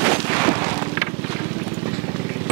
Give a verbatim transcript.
(no speech)